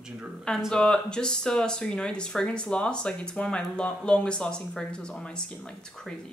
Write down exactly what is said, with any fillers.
ginger. And uh, just uh, so you know, this fragrance lasts, like it's one of my lo longest lasting fragrances on my skin. Like it's crazy.